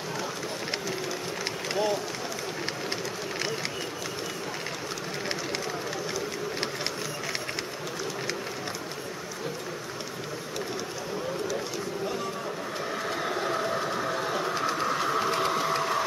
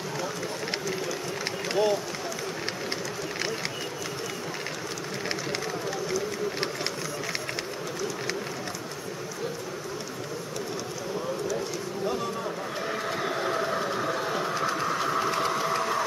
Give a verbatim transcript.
Ball. No, no, no.